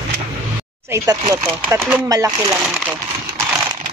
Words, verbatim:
Sa itatlo to. Tatlong malaki lang ito.